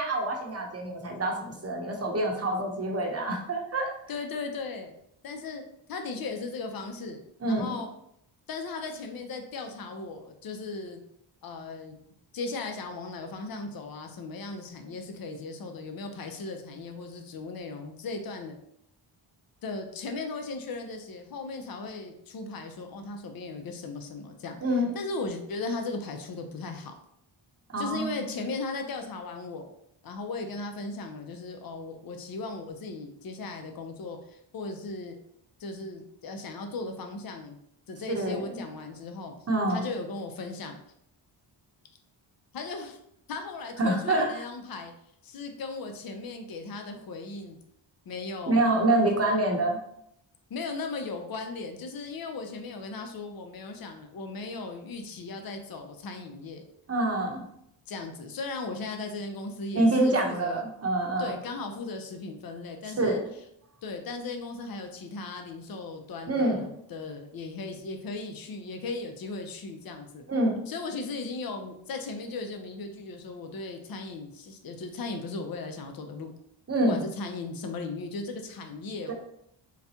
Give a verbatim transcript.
啊，我要先了解你，我才知道什么事了。你们手边有超多机会的、啊。对对对，但是他的确也是这个方式，然后，嗯、但是他在前面在调查我，就是呃，接下来想要往哪个方向走啊，什么样的产业是可以接受的，有没有排斥的产业或是职务内容这一段的。的前面都会先确认这些，后面才会出牌说哦，他手边有一个什么什么这样。嗯。但是我觉得他这个牌出的不太好，哦、就是因为前面他在调查完我，然后我也跟他分享了，就是哦，我我期望我自己接下来的工作或者是就是要想要做的方向的这些，我讲完之后，嗯、他就有跟我分享，他就他后来推出的那张牌是跟我前面给他的回应。没有，没有，没有你关联的，没有那么有关联，就是因为我前面有跟他说，我没有想，我没有预期要再走餐饮业，嗯，这样子。虽然我现在在这间公司也是负责，嗯，对，刚好负责食品分类，但是，是对，但这间公司还有其他零售端的，嗯、的也可以，也可以去，也可以有机会去这样子，嗯，所以我其实已经有在前面就已经明确拒绝说，我对餐饮，就是餐饮不是我未来想要走的路。不管是餐饮什么领域，就这个产业，